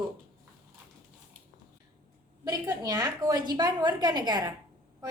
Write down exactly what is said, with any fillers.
Berikutnya, kewajiban warga negara.